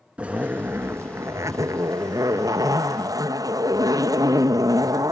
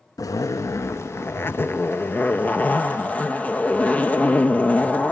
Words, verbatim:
(no speech)